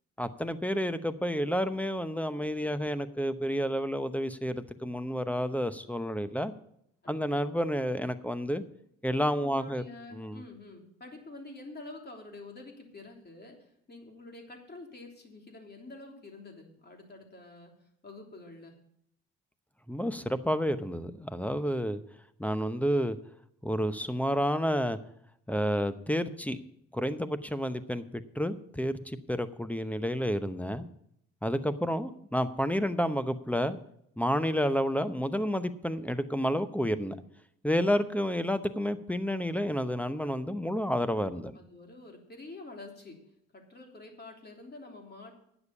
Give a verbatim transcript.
அத்தன பேரு இருக்கப்ப, எல்லாருமே வந்து அமைதியாக எனக்கு பெரிய அளவுல உதவி செய்றதுக்கு முன் வராத சூழ்நிலையில, அந்த நண்பர் எ எனக்கு வந்து எல்லாமுமாக உங்களுடைய ம். ம், ம். படிப்பு வந்து எந்த அளவுக்கு அவருடைய உதவிக்கு பிறகு, நீங்க உங்களுடைய கற்றல் தேர்ச்சி விகிதம் எந்த அளவுக்கு இருந்தது? அடுத்தடுத்த வகுப்புகள்ல? ரொம்ப சிறப்பாவே இருந்தது. அதாவது நான் வந்து ஒரு சுமாரான அ தேர்ச்சி, குறைந்தபட்ச மதிப்பெண் பெற்று தேர்ச்சி பெறக்கூடிய நிலையில இருந்தேன். அதுக்கப்புறம் நான் பன்னிரண்டாம் வகுப்புல மாநில அளவுல முதல் மதிப்பெண் எடுக்கும் அளவுக்கு உயர்ந்தேன். இது எல்லாருக்கும் எல்லாத்துக்குமே பின்னணியில எனது நண்பன் வந்து முழு ஆதரவா இருந்தார். அது ஒரு ஒரு பெரிய வளர்ச்சி. கற்றல் குறைபாட்டிலிருந்து நம்ம மா